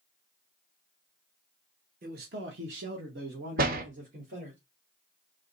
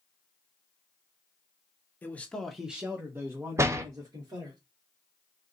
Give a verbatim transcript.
It was thought he sheltered those wandering bands of Confederates.